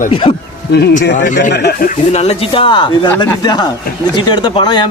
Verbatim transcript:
இது நல்ல சீட்டா, இது நல்ல சீட்டா. இந்த சீட்டை எடுத்த பணம்